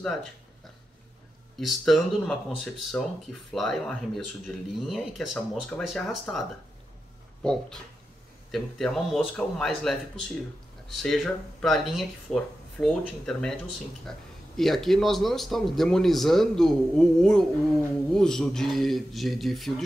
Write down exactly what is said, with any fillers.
Estando numa concepção que fly é um arremesso de linha e que essa mosca vai ser arrastada. Ponto. Temos que ter uma mosca o mais leve possível. Seja para a linha que for. Float, intermédio ou sink. É. E aqui nós não estamos demonizando o, o, o uso de, de, de fio de